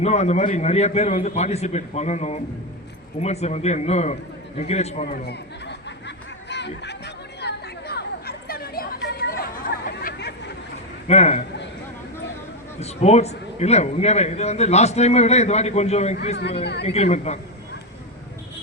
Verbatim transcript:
இன்னும் அந்த மாதிரி நிறைய பேர் வந்து பார்ட்டிசிபேட் பண்ணணும், உமன்ஸை வந்து இன்னும் என்கரேஜ் பண்ணணும். ஸ்போர்ட்ஸ் இல்லை உண்மையாகவே இது வந்து லாஸ்ட் டைமை விட இந்த வாட்டி கொஞ்சம் இன்க்ரீஸ் இன்க்ரிமெண்ட் தான்.